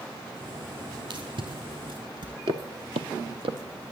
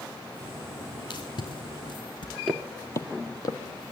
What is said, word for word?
(no speech)